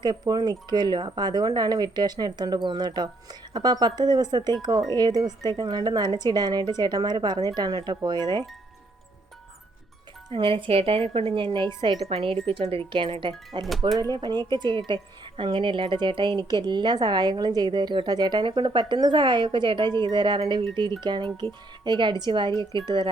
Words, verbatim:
എപ്പോഴും നിൽക്കുമല്ലോ. അപ്പോൾ അതുകൊണ്ടാണ് വെട്ട് കഷ്ണം എടുത്തുകൊണ്ട് പോകുന്നത് കേട്ടോ. അപ്പോൾ ആ പത്ത് ദിവസത്തേക്കോ ഏഴ് ദിവസത്തേക്കോ അങ്ങോട്ട് നനച്ചിടാനായിട്ട് ചേട്ടന്മാർ പറഞ്ഞിട്ടാണ് കേട്ടോ പോയത്. അങ്ങനെ ചേട്ടാനെ കൊണ്ട് ഞാൻ നൈസായിട്ട് പണിയെടുപ്പിച്ചുകൊണ്ടിരിക്കുകയാണ് കേട്ടോ. വല്ലപ്പോഴും അല്ലേ പണിയൊക്കെ ചെയ്യട്ടെ. അങ്ങനെയല്ല കേട്ടോ, ചേട്ടാ എനിക്ക് എല്ലാ സഹായങ്ങളും ചെയ്തു തരും കേട്ടോ. ചേട്ടാനെ കൊണ്ട് പറ്റുന്ന സഹായമൊക്കെ ചേട്ടാ ചെയ്തു തരാറുണ്ട്. വീട്ടിൽ ഇരിക്കുകയാണെങ്കിൽ എനിക്ക് അടിച്ച് വാരിയൊക്കെ ഇട്ട് തരാം.